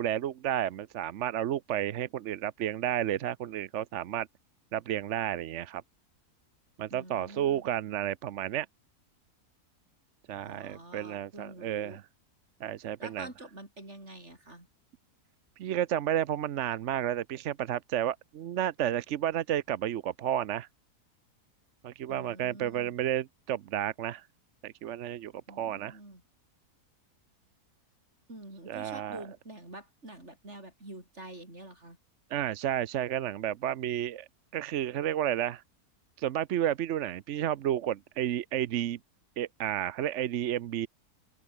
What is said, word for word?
แลลูกได้มันสามารถเอาลูกไปให้คนอื่นรับเลี้ยงได้เลยถ้าคนอื่นเขาสามารถรับเลี้ยงได้อะไรเงี้ยครับมันต้องต่อสู้กันอะไรประมาณเนี้ยใช่อ๋อเป็นหนังสังเออเพิ่งรู้ใช่ใช่เป็นหนังแล้วตอนจบมันเป็นยังไงอะคะพี่ก็จำไม่ได้เพราะมันนานมากแล้วแต่พี่แค่ประทับใจว่าน่าแต่จะคิดว่าน่าจะกลับมาอยู่กับพ่อนะเพราะคิดอืว่ามันก็ไปไม่ไม่มได้จบดาร์กนะแต่คิดว่าน่าจะอยู่กับอืพ่อนะมอืมใช่ พี่ชอบดูหนังแบบหนังแบบแนวแบบหิวใจอย่างเงี้ยเหรอคะอ่าใช่ใช่ก็หนังแบบว่ามีก็คือเขาเรียกว่าอะไรนะส่วนมากพี่เวลาพี่ดูหนังพี่ชอบดูกดไอไอดีเออ่าเขาเรียกไอดีเอ็มบี